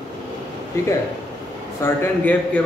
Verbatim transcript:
ठीक है। Certain gap के